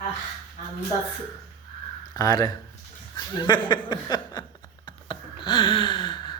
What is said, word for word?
അന്തസ് ആരാ